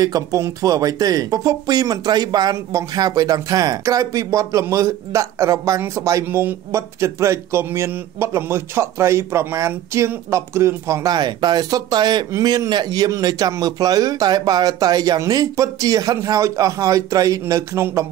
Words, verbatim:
កំពុងធ្វើអ្វីទេប្រភពពីមន្ត្រីបានបង្ហាញឲ្យដឹងថាក្រៅពីបទល្មើសដាក់របាំងស្បៃមុងបិទចិត្តព្រែកក៏មានបទល្មើសឆក់ត្រីប្រមាណជាងដប់គ្រឿងផងដែរដែលសុទ្ធតែមានអ្នកយាមនៅចាំមើលផ្លូវតែបើតែយ៉ាងនេះពិតជាហិនហោចអស់ហើយត្រីនៅក្នុង